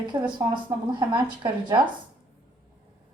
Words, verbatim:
Ve sonrasında bunu hemen çıkaracağız.